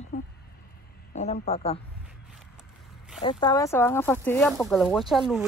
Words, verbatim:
Miren para acá. Esta vez se van a fastidiar porque les voy a echar luz.